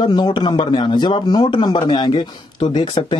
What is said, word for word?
Note number में आना। जब आप नोट नंबर में आएंगे तो देख सकते हैं